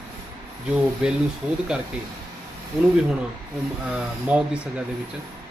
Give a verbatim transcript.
ਜੋ ਬਿੱਲ ਨੂੰ ਸੋਧ ਕਰਕੇ ਉਹਨੂੰ ਵੀ ਹੁਣ ਮੌਤ ਦੀ ਸਜ਼ਾ ਦੇ ਵਿੱਚ